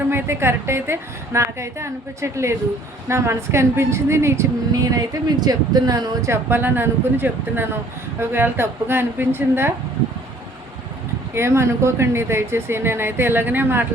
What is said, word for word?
అయితే కరెక్ట్ అయితే నాకైతే అనిపించట్లేదు. నా మనసుకి అనిపించింది నీ నేనైతే మీకు చెప్తున్నాను, చెప్పాలని అనుకుని చెప్తున్నాను. ఒకవేళ తప్పుగా అనిపించిందా ఏమనుకోకండి దయచేసి. నేనైతే ఇలాగనే మాట్లా